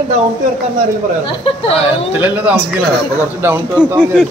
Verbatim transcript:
Down to earth അറിയില്ല പറയാം.